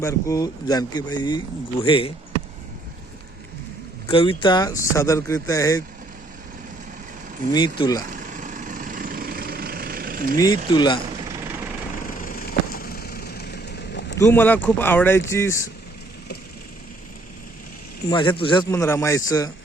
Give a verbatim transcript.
बारको जानकीबाई गुहे कविता सादर करीत आहेत. मी तुला मी तुला तू मला खूप आवडायचीस, माझ्या तुझ्याच मन रमायचं.